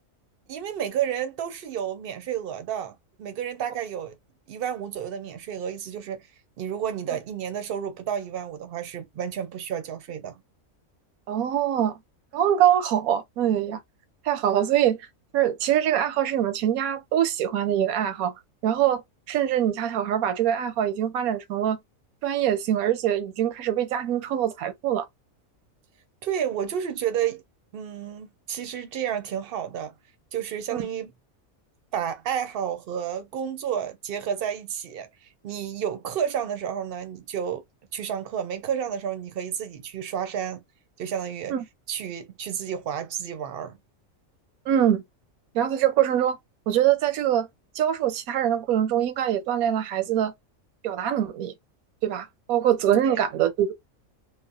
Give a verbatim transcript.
因为每个人都是有免税额的，每个人大概有一万五左右的免税额，意思就是你如果你的一年的收入不到一万五的话，是完全不需要交税的。哦，刚刚好，哎呀，太好了！所以就是其实这个爱好是你们全家都喜欢的一个爱好，然后甚至你家小孩儿把这个爱好已经发展成了专业性，而且已经开始为家庭创造财富了。对，我就是觉得，嗯，其实这样挺好的，就是相当嗯于把爱好和工作结合在一起。你有课上的时候呢，你就去上课；没课上的时候，你可以自己去刷山，就相当于嗯去去自己滑、自己玩儿。嗯，然后在这个过程中，我觉得在这个教授其他人的过程中，应该也锻炼了孩子的表达能力，对吧？包括责任感的这个。